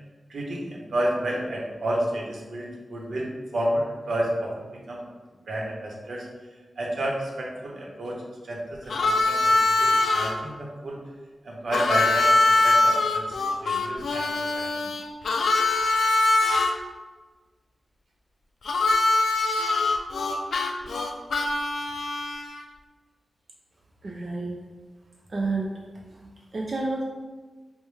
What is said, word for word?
Treating employees well at all stages builds goodwill. Former employees often become brand ambassadors. H R respectful approach strengthens recruitment leadership. Launching the full employee pipeline instead of focusing reviews and profiling. Right. And H R